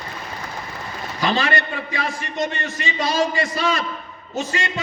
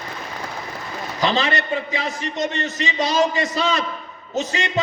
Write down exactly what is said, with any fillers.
हमारे प्रत्याशी को भी उसी भाव के साथ उसी